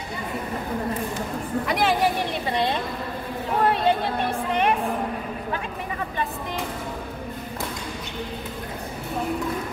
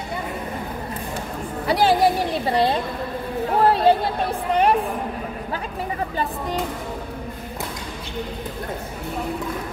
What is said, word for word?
Ano yan? Yan yung libre? Uy, yan yung taste test? Bakit may naka-plastic?